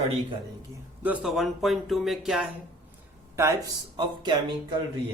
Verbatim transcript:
Study करेंगे। दोस्तों one point two में क्या है, टाइप्स ऑफ केमिकल रिएक्शन।